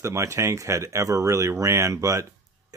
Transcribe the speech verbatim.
that my tank had ever really ran, but